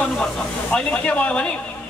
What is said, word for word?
गर्नुपर्छ। अहिले के भयो भने